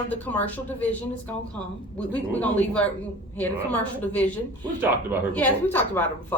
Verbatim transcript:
The commercial division is gonna come. We, we, we're gonna leave our head of commercial division. We've talked about her before. Yes, we talked about her before.